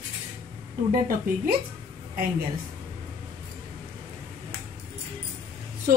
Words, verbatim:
Today's topic is angles.